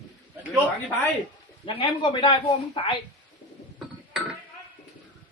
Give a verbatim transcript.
จบยังไงมึงก็ไม่ได้เพราะมึงตาย